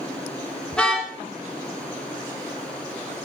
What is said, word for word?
(no speech)